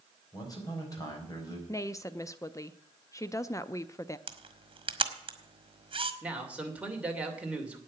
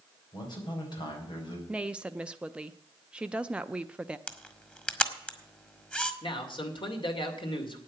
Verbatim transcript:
Once upon a time there's a... Nay, said Miss Woodley, she does not weep for that. Now some twenty dug out canoes.